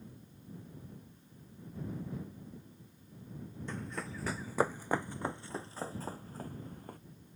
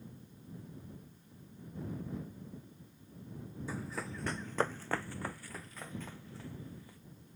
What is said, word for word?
(no speech)